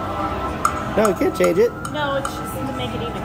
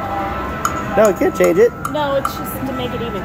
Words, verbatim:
No, you can't change it. No, it's just to make it even.